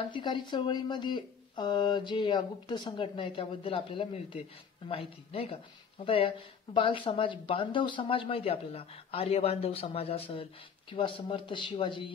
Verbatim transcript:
क्रांतिकारी चळवळीमध्ये जे या गुप्त संघटना आहे त्याबद्दल आपल्याला मिळते माहिती, नाही का. आता या बाल समाज, बांधव समाज माहिती आपल्याला, आर्य बांधव समाज असेल किंवा समर्थ शिवाजी